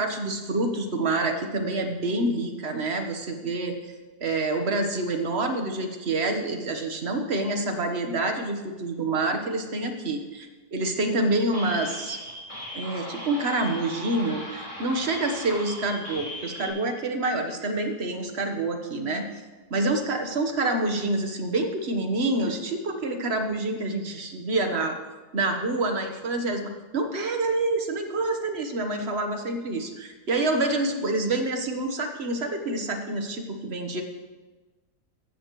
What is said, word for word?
parte dos frutos do mar aqui também é bem rica, né? Você vê é, o Brasil enorme do jeito que é, a gente não tem essa variedade de frutos do mar que eles têm aqui. Eles têm também umas, é, tipo um caramujinho, não chega a ser o escargot, porque o escargot é aquele maior, eles também têm o escargot aqui, né? Mas é uns, são uns caramujinhos assim, bem pequenininhos, tipo aquele caramujinho que a gente via na, na rua, na infância, as mães, não pega nisso, não encosta nisso, minha mãe falava sempre isso. E aí eu vejo eles, eles vendem assim num saquinho, sabe aqueles saquinhos tipo que vendia